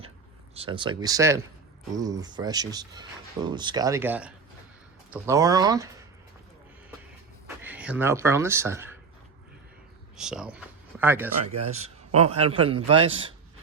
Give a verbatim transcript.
Since, like we said, ooh, freshies. Ooh, Scotty got the lower on and the upper on this side. So, all right, guys. All right, guys. Well, I had to put in the vise.